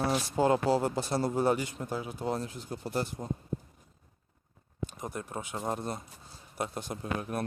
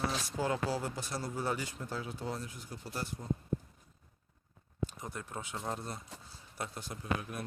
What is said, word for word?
Sporo połowę basenu wylaliśmy, także to ładnie wszystko podesło. Tutaj proszę bardzo, tak to sobie wygląda.